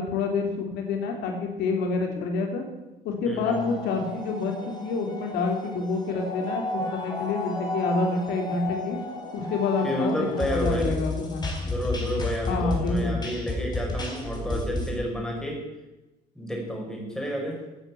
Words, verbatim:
थोड़ा देर सूखने देना है ताकि तेल वगैरह छड़ जाए तो उसके हुँ। बाद वो चाशनी जो बन चुकी है उसमें डाल के डुबो के रख देना है कुछ समय के लिए जैसे कि आधा घंटा एक घंटे के लिए। उसके बाद आप ये खाओ मतलब एकदम तैयार हो मज़ा आ जाएगा गए। आपको खाने में। ज़रूर, ज़रूर भाई, अभी हाँ, तो हाँ, मैं बिल्कुल। अभी लेके जाता हूँ और थोड़ा जल्द से जल्द बना के देखता हूँ कि चलेगा क्या?